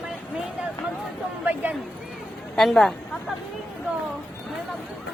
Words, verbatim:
May, may magtutumba dyan. Saan ba? Kapag linggo, may magtutumba.